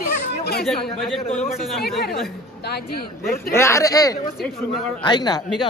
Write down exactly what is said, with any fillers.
budget budget दाजी अरे ऐक ना मी काय